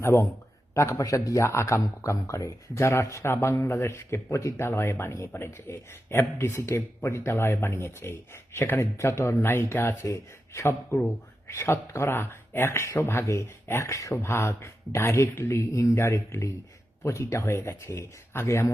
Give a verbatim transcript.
এবং টাকা পয়সা দিয়া আকাম কুকাম করে, যারা সারা বাংলাদেশকে পতিতালয়ে বানিয়ে পড়েছে, এফডিসিকে পতিতালয়ে বানিয়েছে, সেখানে যত নায়িকা আছে সবগুলো শতকরা একশো ভাগে একশো ভাগ ডাইরেক্টলি ইনডাইরেক্টলি পতিতা হয়ে গেছে। আগে এমন